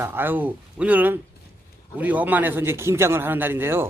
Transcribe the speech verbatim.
아유, 오늘은 우리 엄마네서 이제 김장을 하는 날인데요.